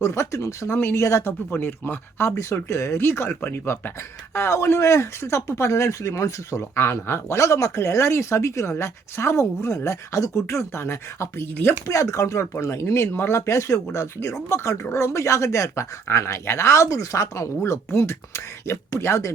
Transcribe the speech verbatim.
ஒரு பத்து நிமிஷம் நம்ம இன்றைக்கி ஏதாவது தப்பு பண்ணியிருக்குமா அப்படி சொல்லிட்டு ரீகால் பண்ணி பார்ப்பேன். ஒன்றுமே தப்பு பண்ணலைன்னு சொல்லி மனசு சொல்லும். ஆனால் உலக மக்கள் எல்லாரையும் சபிக்கிறோம்ல, சாபம் விடுறோம்ல, அது குற்றம் தானே. அப்போ இது எப்படி அது கண்ட்ரோல் பண்ணணும், இனிமேல் இந்த மாதிரிலாம் பேசவே கூடாதுன்னு சொல்லி ரொம்ப கண்ட்ரோலாக ரொம்ப ஜாக்கிரதையாக இருப்பேன். ஆனால் ஏதாவது ஒரு சாத்தம் ஊழ பூந்து எப்படியாவது